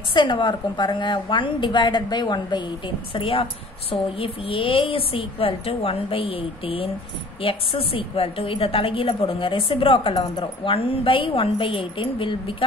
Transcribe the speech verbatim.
x என்னவா இருக்கும் பாருங்க one divided by one by eighteen சரியா so if a is equal to one by eighteen x is equal to இத தலைகீழ போடுங்க reciprocal வந்துரும் one by one by eighteen will become